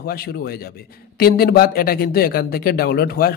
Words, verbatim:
হওয়া শুরু হয়ে যাবে। তিন দিন বাদ এটা কিন্তু এখান থেকে ডাউনলোড হওয়া